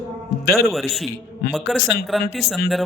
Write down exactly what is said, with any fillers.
दरवर्षी मकर संक्रांती संदर्भात